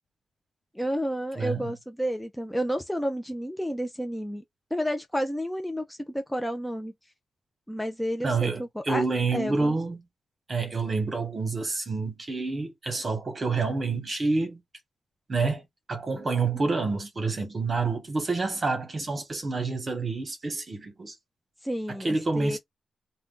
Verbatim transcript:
Aham, eu É. gosto dele também. Eu não sei o nome de ninguém desse anime. Na verdade, quase nenhum anime eu consigo decorar o nome. Mas ele eu Não, sei que eu, eu gosto. eu Ah, é, eu gosto. lembro, é, eu lembro alguns assim que é só porque eu realmente, né, acompanho por anos. Por exemplo, Naruto, você já sabe quem são os personagens ali específicos. Sim, Aquele que esse eu daí.